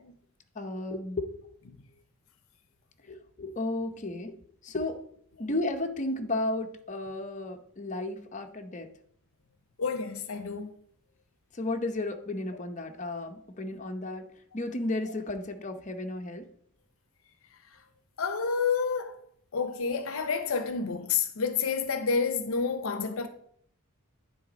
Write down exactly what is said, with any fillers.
Um, okay. So, do you ever think about uh, life after death? Oh, yes, I do. So, what is your opinion upon that? Uh, opinion on that? Do you think there is a concept of heaven or hell? Uh, okay, I have read certain books which says that there is no concept of